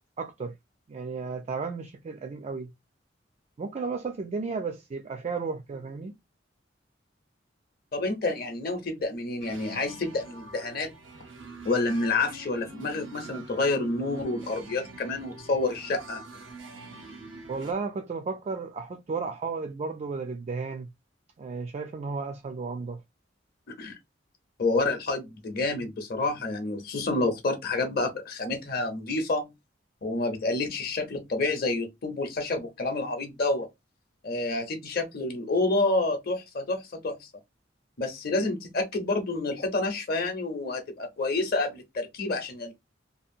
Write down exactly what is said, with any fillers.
أكتر. يعني تعبان بالشكل القديم قوي. ممكن أبسط الدنيا بس يبقى فيها روح كده، فاهمني؟ طب انت يعني ناوي تبدا منين؟ يعني عايز تبدا من الدهانات ولا من العفش، ولا في دماغك مثلا تغير النور والارضيات كمان وتفور الشقه؟ والله أنا كنت بفكر أحط ورق حائط برضو بدل الدهان. آه، شايف إن هو أسهل وأنضف. هو ورق الحائط جامد بصراحه يعني، خصوصا لو اخترت حاجات بقى خامتها نظيفه وما بتقلدش الشكل الطبيعي زي الطوب والخشب والكلام العبيط دوت. آه، هتدي شكل الاوضه تحفه تحفه تحفه. بس لازم تتاكد برضو ان الحيطه ناشفه يعني، وهتبقى كويسه قبل التركيب عشان